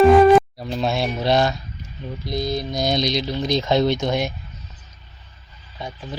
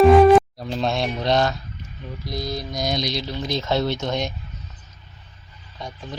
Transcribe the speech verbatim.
हमने माहे मुरा रोटली ने લીલી ડુંગળી ખાઈ હોય તો હે આ